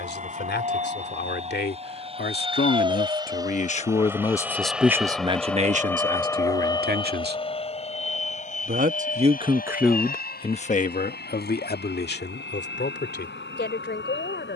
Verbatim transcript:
The fanatics of our day are strong enough to reassure the most suspicious imaginations as to your intentions. But you conclude in favor of the abolition of property. Get a drink of water.